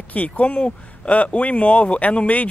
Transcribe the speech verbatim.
Aqui, como uh, o imóvel é no meio de